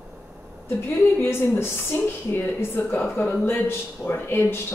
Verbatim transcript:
The beauty of using the sink here is that I've got a ledge or an edge to